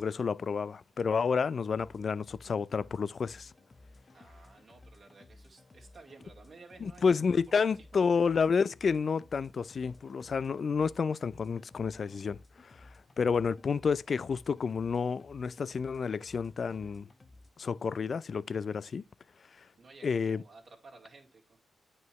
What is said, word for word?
Congreso lo aprobaba, pero ahora nos van a poner a nosotros a votar por los jueces. Ah, no, pero la verdad que eso es, está bien, ¿verdad? Media vez, no pues ni tanto, la verdad es que no tanto así, o sea, no, no estamos tan contentos con esa decisión. Pero bueno, el punto es que justo como no, no está siendo una elección tan socorrida, si lo quieres ver así. No hay eh, como atrapar a la gente.